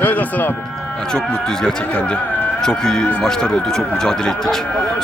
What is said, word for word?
Evet Hasan abi. Ya çok mutluyuz gerçekten de. Çok iyi maçlar oldu, çok mücadele ettik.